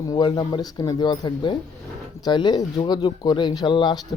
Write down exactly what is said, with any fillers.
mobile number স্ক্রিনে দেওয়া থাকবে, চাইলে যোগাযোগ করে ইনশাল্লাহ আসতে